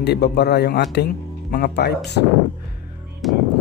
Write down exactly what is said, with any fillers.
hindi babara yung ating mga pipes.